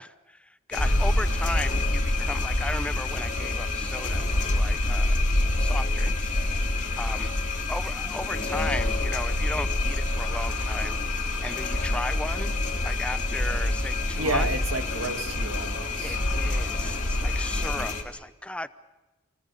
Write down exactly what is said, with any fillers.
Gosh, over time, you become like I remember when I gave up soda, like, uh, soft drinks. Um, over over time, you know, if you don't eat it for a long time, and then you try one, like after say two Yeah, months, it's like gross to you it almost. is like syrup. It's like God